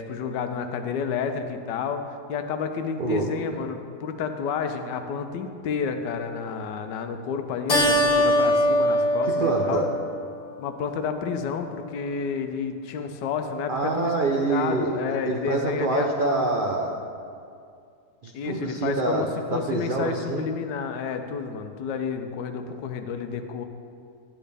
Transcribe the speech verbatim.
fui jogado na cadeira elétrica e tal, e acaba que ele desenha, mano, por tatuagem, a planta inteira, cara, na, na, no corpo ali, na cintura pra cima, nas costas e tal. Uma planta da prisão, porque ele tinha um sócio, né? Ah, ele, é, ele, ele faz tatuagem da... Isso, ele faz como se fosse mensagem subliminar, é, tudo, mano, tudo ali, corredor por corredor, ele decou.